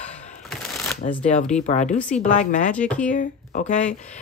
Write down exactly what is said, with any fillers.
Let's delve deeper. I do see black magic here. Okay.